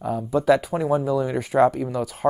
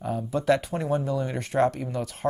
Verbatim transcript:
Um, but that twenty-one millimeter strap, even though it's hard